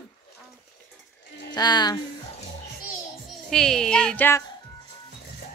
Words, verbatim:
자, 시작.